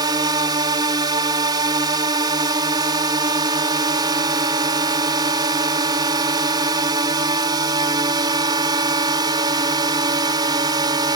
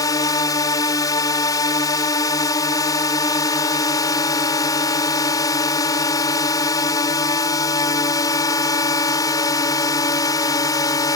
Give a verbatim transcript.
(no speech)